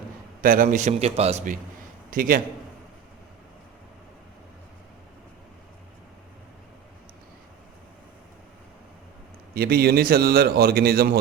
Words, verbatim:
Paramecium के पास भी, ठीक है। ये भी यूनिसेलुलर ऑर्गेनिज्म